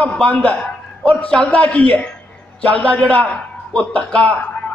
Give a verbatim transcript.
बंद है और चलता की है, चलता जड़ा वो धक्का